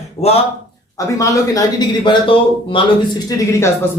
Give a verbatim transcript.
वह अभी मान लो कि नब्बे डिग्री पर है, तो मान लो कि साठ डिग्री के आसपास